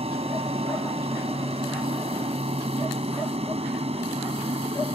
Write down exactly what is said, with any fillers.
(no speech)